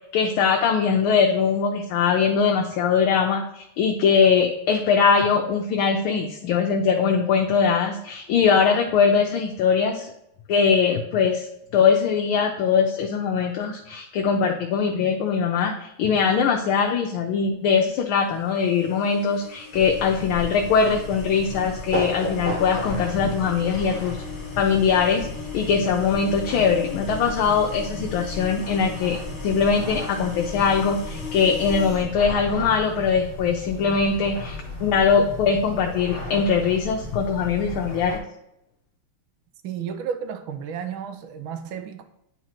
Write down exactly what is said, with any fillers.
que estaba cambiando de rumbo, que estaba viendo demasiado drama y que esperaba yo un final feliz. Yo me sentía como en un cuento de hadas y ahora recuerdo esas historias que pues todo ese día, todos esos momentos que compartí con mi prima y con mi mamá y me dan demasiada risa y de eso se trata, ¿no? De vivir momentos que al final recuerdes con risas, que al final puedas contárselo a tus amigas y a tus familiares y que sea un momento chévere. ¿No te ha pasado esa situación en la que simplemente acontece algo que en el momento es algo malo, pero después simplemente ya lo puedes compartir entre risas con tus amigos y familiares? Sí, yo creo que los cumpleaños eh, más épicos